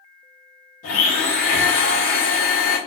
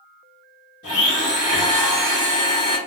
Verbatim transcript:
(no speech)